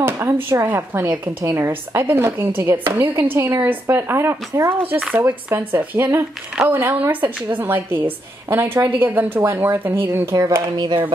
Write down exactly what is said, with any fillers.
I'm sure I have plenty of containers. I've been looking to get some new containers, but I don't, they're all just so expensive, you know? Oh, and Eleanor said she doesn't like these. And I tried to give them to Wentworth, and he didn't care about them either. But